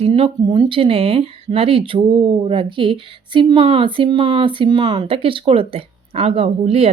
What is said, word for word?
ತಿನ್ನೋಕ್ಕೆ ಮುಂಚೆನೇ ನರಿ ಜೋರಾಗಿ ಸಿಂಹ ಸಿಂಹ ಸಿಂಹ ಅಂತ ಕಿರ್ಚ್ಕೊಳ್ಳುತ್ತೆ. ಆಗ ಹುಲಿ